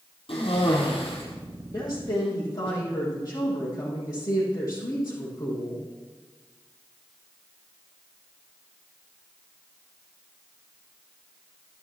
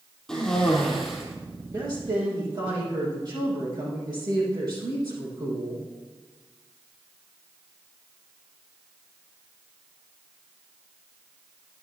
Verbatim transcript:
Just then he thought he heard the children coming to see if their sweets were cool.